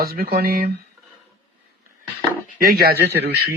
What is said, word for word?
باز میکنیم. یه گجت روشی